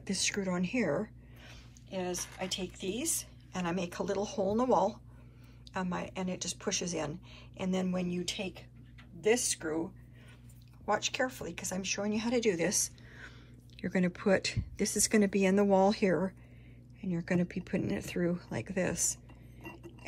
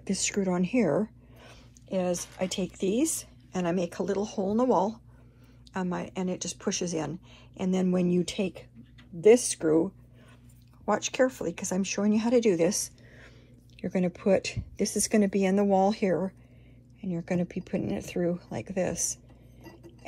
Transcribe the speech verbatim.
is screwed on here is I take these and I make a little hole in the wall on my, and it just pushes in. And then when you take this screw, watch carefully because I'm showing you how to do this. You're going to put, this is going to be in the wall here, and you're going to be putting it through like this.